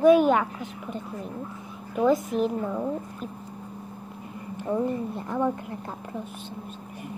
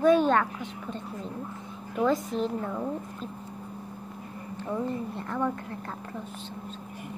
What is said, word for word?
Jakoś porozmawiamy. To jest jedną i to ja mam kraka, proszę.